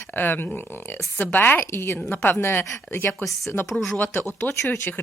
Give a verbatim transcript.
себе і, напевне, якось напружувати оточуючих